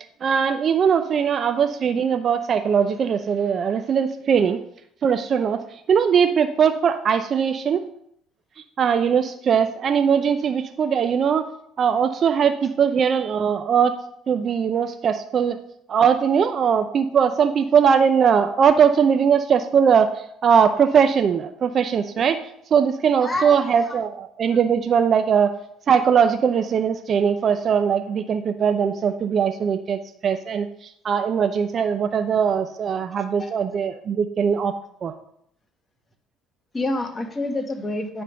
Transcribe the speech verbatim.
And even also, you know, I was reading about psychological resi- uh, resilience training for astronauts. You know, they prepare for isolation, uh, you know, stress and emergency, which could, uh, you know, uh, also help people here on uh, Earth to be, you know, stressful. Earth, you know, uh, people. Some people are in uh, Earth also living a stressful uh, uh, profession, professions, right? So this can also help uh, individual like a psychological resilience training for so like they can prepare themselves to be isolated, stress, and uh, emergency. And what are the uh, habits or they they can opt for? Yeah, actually, that's a great